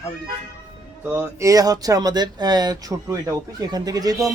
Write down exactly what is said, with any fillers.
তো এই হচ্ছে আমাদের ছোট্ট এটা অফিস। এখান থেকে যেহেতু